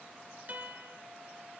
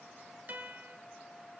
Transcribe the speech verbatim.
(no speech)